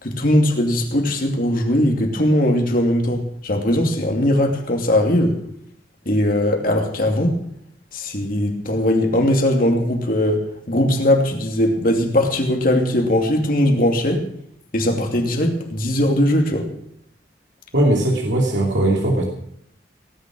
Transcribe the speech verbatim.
que tout le monde soit dispo, tu sais, pour jouer et que tout le monde a envie de jouer en même temps. J'ai l'impression que c'est un miracle quand ça arrive. Et euh, alors qu'avant, c'est t'envoyais un message dans le groupe, euh, groupe Snap, tu disais vas-y, partie vocale qui est branchée, tout le monde se branchait et ça partait direct pour dix heures de jeu, tu vois. Ouais, mais ça, tu vois, c'est encore une fois, bah,